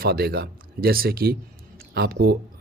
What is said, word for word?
देगा। जैसे कि आपको